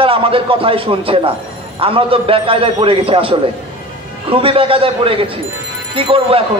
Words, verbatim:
আমাদের কথাই শুনছে না। আমরা তো বেকায়দায় পড়ে গেছি, আসলে খুবই বেকায়দায় পড়ে গেছি। কি করব এখন?